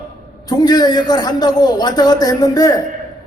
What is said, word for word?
중재자 역할을 한다고 왔다 갔다 했는데